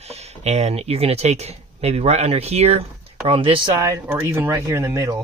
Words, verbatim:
And you're going to take maybe right under here or on this side or even right here in the middle.